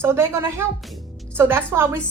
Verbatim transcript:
So they're going to help you. So that's why we